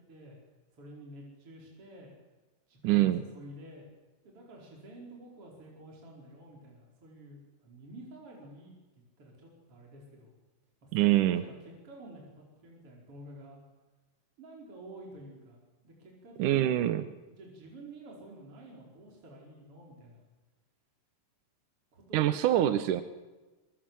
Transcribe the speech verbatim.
て、それに熱中して時間を注いで、でだから自然と僕は成功したんだよみたいな、そういう耳障りのいいって言ったらちょっとあれですけど、まあ、う成功とん。か結果論で語ってるみたいな動画がなんか多いというか、で結果う的にん。じゃあ自分に今そういうのないのどうしたらいいのみたいなこいや、もうとを、そうですよ。